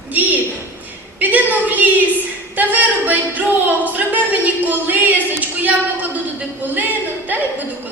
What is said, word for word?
Дід, підемо в ліс та вирубай дров, зроби мені колисочку, я покладу туди полину та й буду